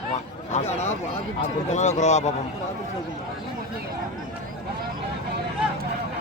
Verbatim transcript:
ఆ గుర్తున్నా ఒకరు పాపం